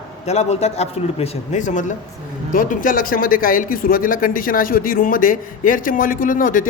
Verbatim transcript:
त्याला बोलतात absolute pressure. नाही समजलं? तर तुमच्या लक्षामध्ये काय येईल की सुरुवातीला कंडिशन अशी होती रूममध्ये एअरचे मॉलिक्युल नव्हते.